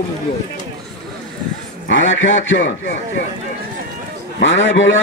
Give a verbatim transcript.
Harakat qil. Mana bular